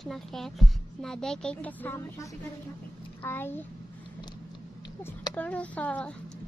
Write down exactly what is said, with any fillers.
na ket na day kay kasama ay pero sa